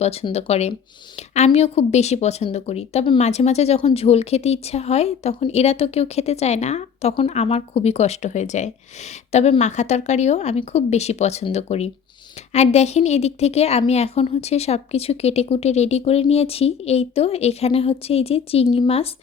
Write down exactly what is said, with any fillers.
পছন্দ করে, আমিও খুব বেশি পছন্দ করি। তবে মাঝে মাঝে যখন ঝোল খেতে ইচ্ছা হয় তখন এরা তো কেউ খেতে চায় না, তখন আমার খুবই কষ্ট হয়ে যায়। তবে মাখা তরকারিও আমি খুব বেশি পছন্দ করি। আর দেখেন এদিক থেকে আমি এখন হচ্ছে সব কিছু কেটে কুটে রেডি করে নিয়েছি। এই তো এখানে হচ্ছে এই যে চিংড়ি মাছ